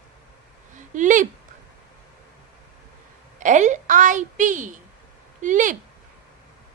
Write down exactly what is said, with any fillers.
Lip. L I P. Lip.